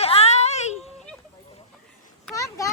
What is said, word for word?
Ay!